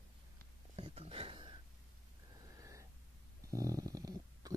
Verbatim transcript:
えっとね、うん